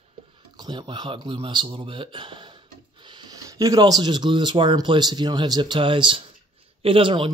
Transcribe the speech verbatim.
clean up my hot glue mess a little bit. You could also just glue this wire in place if you don't have zip ties. It doesn't really